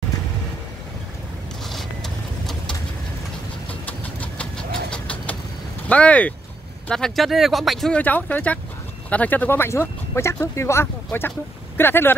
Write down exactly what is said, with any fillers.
Bác ơi, đặt thằng chân đi, gõ mạnh xuống cho cháu cho nó chắc. Đặt thằng chân tôi gõ mạnh xuống, gõ chắc xuống, đi gõ, gõ chắc xuống. Cứ đặt hết lượt.